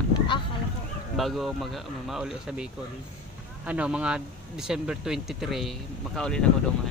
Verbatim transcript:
Akala ko. Bago mag mauli sa Bicol. Ano, mga December twenty-three, makauli na ko doon.